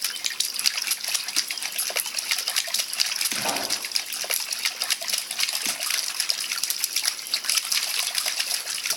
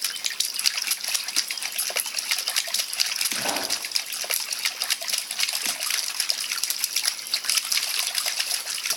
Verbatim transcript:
(no speech)